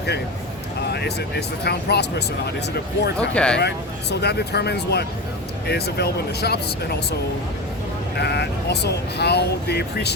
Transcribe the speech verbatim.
Okay, uh, is it is the town prosperous or not? Is it a poor town? Okay. Right. So that determines what is available in the shops, and also uh, also how they appreciate